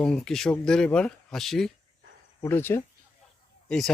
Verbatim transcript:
এবং কৃষকদের এবার হাসি ফুটেছে। এই